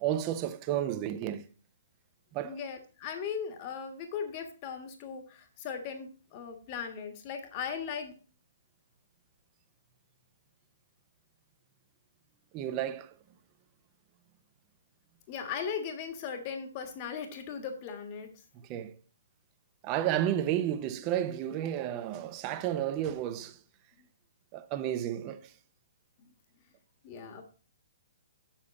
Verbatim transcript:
all sorts of terms they give. But Yes, I mean, uh, we could give terms to certain uh, planets. Like, I like, you like, yeah, I like giving certain personality to the planets. okay. I, I mean, the way you described Uranus, uh, Saturn earlier was uh, amazing. Yeah,